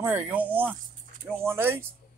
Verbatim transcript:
Come here, you want one? You want one of these?